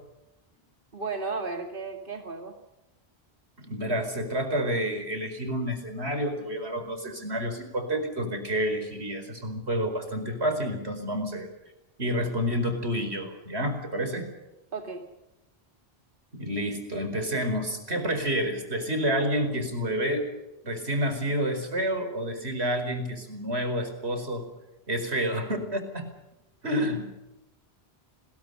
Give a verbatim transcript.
Bueno, a ver, ¿qué, qué juego? Verás, se trata de elegir un escenario, te voy a dar otros escenarios hipotéticos de qué elegirías. Es un juego bastante fácil, entonces vamos a ir respondiendo tú y yo, ¿ya? ¿Te parece? Ok. Y listo, empecemos. ¿Qué prefieres? ¿Decirle a alguien que su bebé recién nacido es feo o decirle a alguien que su nuevo esposo es feo?